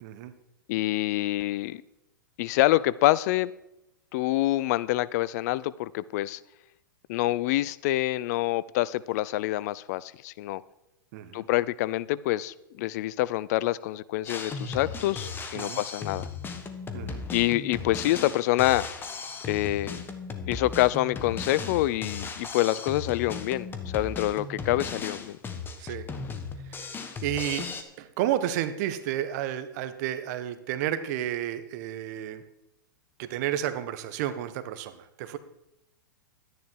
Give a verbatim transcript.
Ujú. Y y sea lo que pase, tú mantén la cabeza en alto porque, pues, no huiste, no optaste por la salida más fácil, sino tú Ujú. prácticamente, pues, decidiste afrontar las consecuencias de tus actos y no pasa nada. Ujú. Y y pues sí, esta persona, eh, hizo caso a mi consejo y y pues las cosas salieron bien, o sea, dentro de lo que cabe salieron bien. Sí. ¿Y cómo te sentiste al al te al tener que, eh, que tener esa conversación con esta persona? ¿Te fue